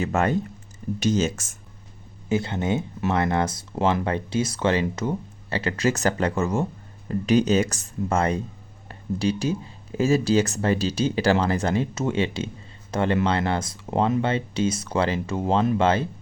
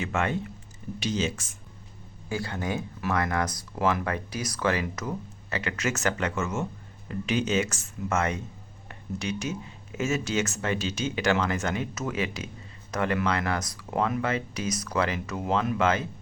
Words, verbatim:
By dx. এখানে minus one by T square into একটা tricks apply করব, dx by DT. এই যে ডিএক্স বাই ডিটি এটা মানে জানি টু এটি, তাহলে minus one by T square into one by